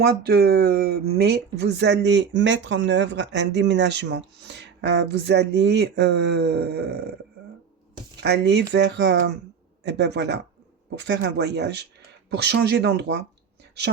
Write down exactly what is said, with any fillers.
mois de mai, vous allez mettre en œuvre un déménagement. Euh, vous allez euh, aller vers, euh, et ben voilà, pour faire un voyage, pour changer d'endroit.